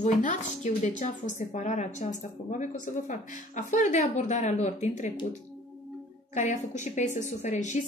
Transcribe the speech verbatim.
Voi n-ați știu de ce a fost separarea aceasta, probabil că o să vă fac. Afară de abordarea lor din trecut, care i-a făcut și pe ei să sufere și